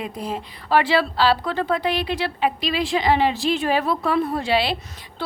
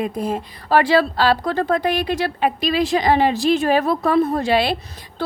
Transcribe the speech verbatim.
देते हैं। और जब आपको तो पता ही है कि जब एक्टिवेशन एनर्जी जो है वो कम हो जाए तो